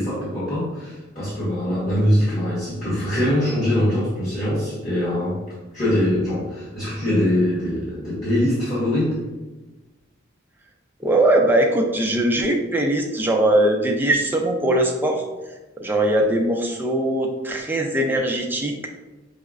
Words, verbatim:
Ça, pourquoi pas? Parce que bah, la, la musique là, ça peut vraiment changer l'ambiance d'une séance. Et euh, tu as des genre, est-ce que tu as des, des, des playlists favorites? Ouais, ouais, bah écoute, je- j'ai une playlist genre euh, dédiée seulement pour le sport. Genre, il y a des morceaux très énergétiques